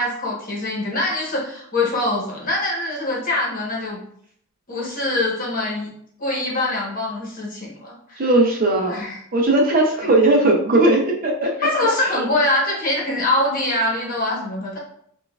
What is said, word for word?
口提升一点，那就是 virtuals 了。那但是这个价格那就不是这么一贵一磅两磅的事情了。就是啊，我觉得 Tesco 也很贵。Tesco 是很贵啊，最便宜的肯定奥迪啊、Lidl 啊什么的。